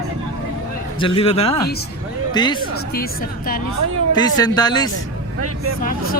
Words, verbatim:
जल्दी बता। तीस तीस तीस सैंतालीस तीस सैंतालीस सात सौ